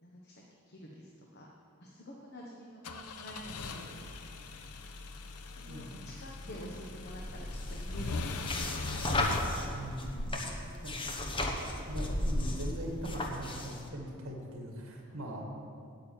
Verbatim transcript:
あの来たっけキルギスとか、あ、すごく馴染みの名前なんですけど、うん、近くで教えてもらったらちょっといろいろ全然まあ